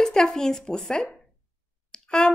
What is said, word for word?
Acestea fiind spuse, am